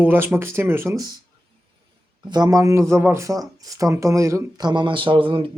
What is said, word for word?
uğraşmak istemiyorsanız zamanınız da varsa standtan ayırın. Tamamen şarjının bitmesi